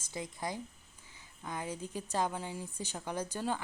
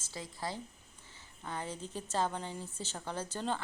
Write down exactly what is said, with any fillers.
মাছটাই খাই। আর এদিকে চা বানাই নিচ্ছি সকালের জন্য।